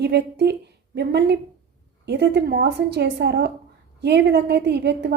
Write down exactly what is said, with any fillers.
ఈ వ్యక్తి మిమ్మల్ని ఏదైతే మోసం చేశారో, ఏ విధంగా అయితే ఈ వ్యక్తి